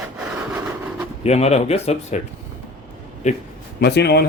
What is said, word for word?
ये हमारा हो गया सब सेट। एक मशीन ऑन